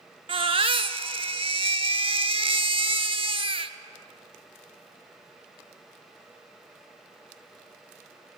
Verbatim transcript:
(no speech)